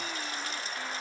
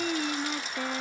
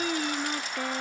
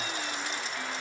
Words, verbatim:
(no speech)